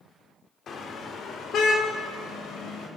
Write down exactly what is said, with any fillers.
(no speech)